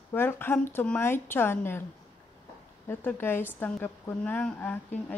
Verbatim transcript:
Welcome to my channel. Ito guys, tanggap ko na ang aking